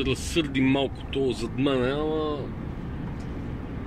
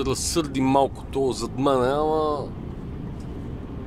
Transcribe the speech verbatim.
разсърди малко то зад мене, ама